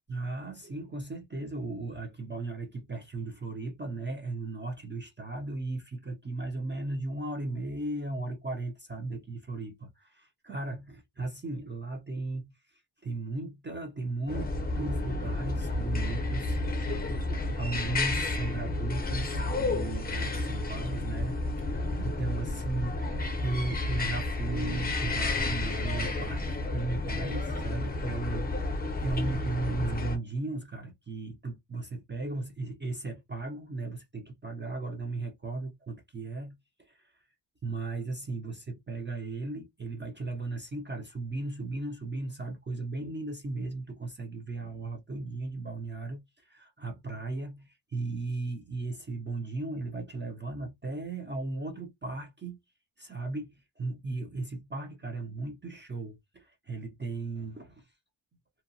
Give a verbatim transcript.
Ah, sim, com certeza. O, o- aqui, Balneário, aqui pertinho de Floripa, né? É no norte do estado e fica aqui mais ou menos de uma hora e meia, uma hora e quarenta, sabe? Daqui de Floripa. Cara, assim, lá tem, tem muita, tem muitos lugares bonitos, alguns são gratuitos e outros são pagos, né? Então, assim, eu, eu já fui no parque Unipaz, sabe? Que é um, é um, é um dos bondinhos, cara, que tu- você pega, você- esse esse é pago, né? Você tem que pagar, agora não me recordo quanto que é, mas assim, você pega ele, ele vai te levando assim, cara, subindo, subindo, subindo, sabe? Coisa bem linda assim mesmo, tu consegue ver a orla todinha de Balneário, a praia, e, e esse bondinho, ele vai te levando até a um outro parque, sabe? Um- E esse parque, cara, é muito show. Ele tem